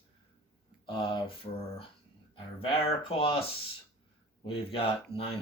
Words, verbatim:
Uh, for our varicose, we've got nine